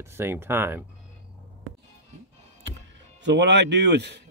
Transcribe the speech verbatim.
at the same time. So what I do is